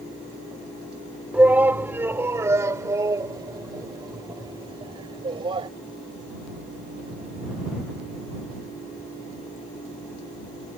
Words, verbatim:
Rob, you're an asshole. For what?